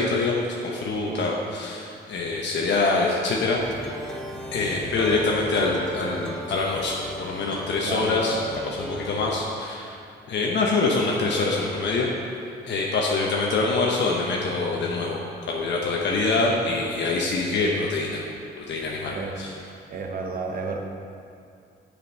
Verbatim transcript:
con fruta, eh, cereales, etcétera, eh, pero directamente al, al, al almuerzo, por lo menos tres horas, paso un poquito más. Eh, no, yo creo que son unas tres horas en promedio. Eh, paso directamente al almuerzo, donde meto de nuevo carbohidratos de calidad y, y ahí sí que proteína, proteína animal. Es verdad, es verdad.